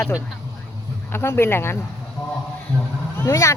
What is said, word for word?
สุดเอาเครื่องบินอะไรงั้นหนูอยาก